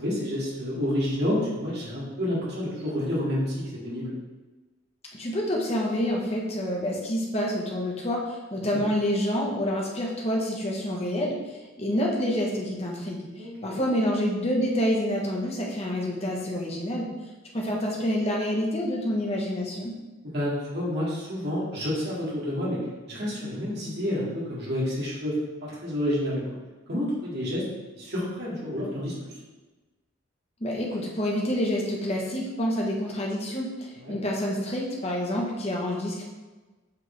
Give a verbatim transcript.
ces gestes, heu, originaux, parce que moi j'ai un peu l'impression de toujours revenir au même tic, c'est pénible. Tu peux t'observer en fait, heu, bah, ce qui se passe autour de toi, notamment Ouais, les gens, ou alors inspire-toi de situations réelles et note les gestes qui t'intriguent. Parfois, OK. mélanger deux détails inattendus, ça crée un résultat assez original. Tu préfères t'inspirer de la réalité ou de ton imagination? Bah, tu vois, moi, souvent, j'observe autour de moi, mais je reste sur les mêmes idées, un peu comme jouer avec ses cheveux, enfin, pas très original, quoi. Comment trouver des gestes qui surprennent, tu vois, ou alors t'en disent plus? Bah, écoute, pour éviter les gestes classiques, pense à des contradictions. Une Ouais, personne stricte, par exemple, qui arrange discrètement